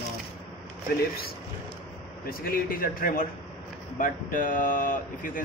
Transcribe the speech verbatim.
uh, Philips. Basically it is a trimmer, but uh, if you can